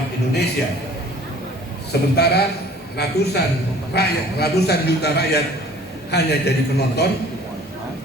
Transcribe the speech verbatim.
Indonesia. Sementara ratusan rakyat, ratusan juta rakyat hanya jadi penonton,